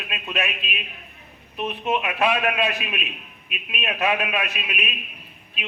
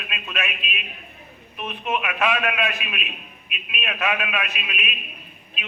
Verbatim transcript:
ने खुदाई की तो उसको अथाह धनराशि मिली, इतनी अथाह धनराशि मिली कि